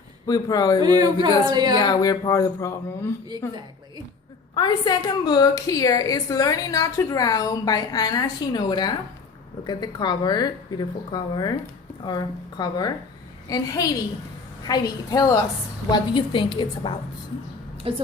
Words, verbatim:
We probably we would because probably, yeah. yeah, we're part of the problem. Exactly. Our second book here is Learning Not to Drown by Anna Shinoda. Look at the cover, beautiful cover or cover. And Heidi, Heidi, tell us, what do you think it's about?